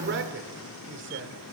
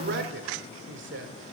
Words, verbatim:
reckon, he said,